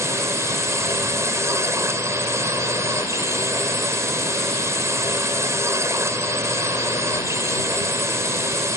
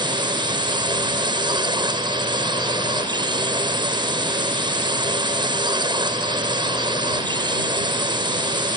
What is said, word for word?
(no speech)